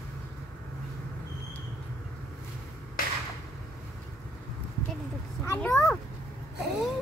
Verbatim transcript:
Aduh.